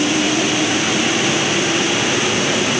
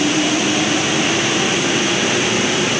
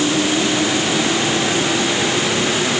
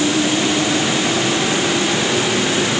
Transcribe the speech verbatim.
(no speech)